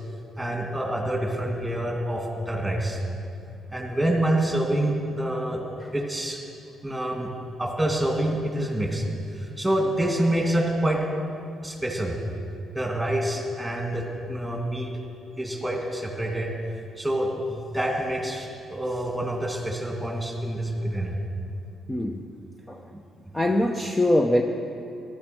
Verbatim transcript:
and uh, other different layer of the rice. And when while serving the it's um, after serving it is mixed. So this makes it quite special. The rice and the uh, meat is quite separated. So that makes uh, one of the special points in this biryani. Hmm. I'm not sure when